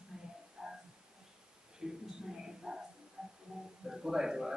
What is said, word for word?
Meidän päästä. Jos meidän päästä puhuu.